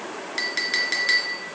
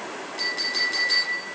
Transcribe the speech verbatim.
(no speech)